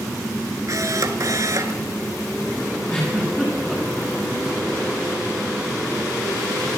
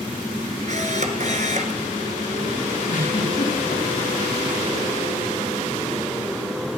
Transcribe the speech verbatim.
(no speech)